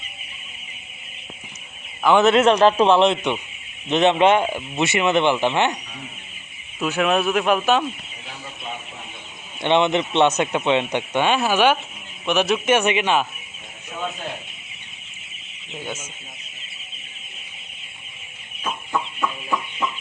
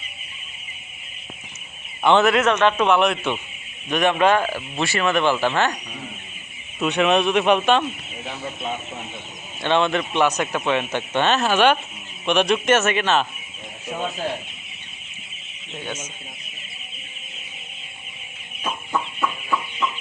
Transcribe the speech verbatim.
আমাদের রেজাল্টটা একটু ভালো হইতো যদি আমরা বুশির মধ্যে পালতাম। হ্যাঁ, তুষের মধ্যে যদি পালতাম এটা আমাদের প্লাস একটা পয়েন্ট থাকতো। হ্যাঁ আজাদ, কোথাও যুক্তি আছে কি না? ঠিক আছে।